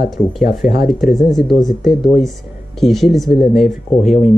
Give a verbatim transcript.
que é a Ferrari trezentos e doze T dois que Gilles Villeneuve correu em